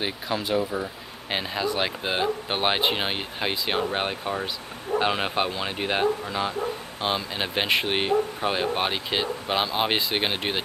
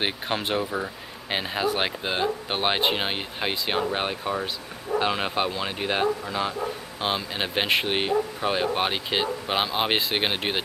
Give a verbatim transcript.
it comes over and has like the the lights, you know, you, how you see on rally cars. I don't know if I want to do that or not. Um, and eventually probably a body kit, but I'm obviously going to do the